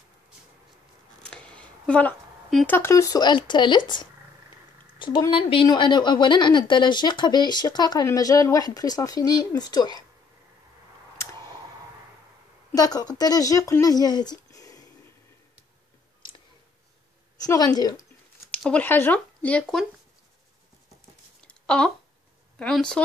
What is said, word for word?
فوالا ننتقلوا للسؤال الثالث. طلبوا منا نبينوا أنا اولا ان الداله جي قابله للاشتقاق على المجال واحد بلس انفيني مفتوح. داكوغ الداله جي قلنا هي هذه. شنو غنديروا؟ اول حاجه ليكن ا عنصر